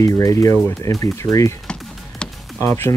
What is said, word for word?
radio with M P three options.